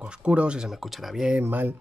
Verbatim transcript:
oscuro, si se me escuchará bien, mal.